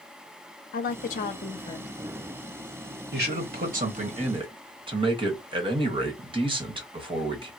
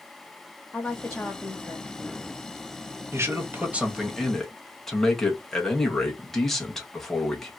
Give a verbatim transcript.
I like the child from the foot. He should have put something in it to make it, at any rate, decent before we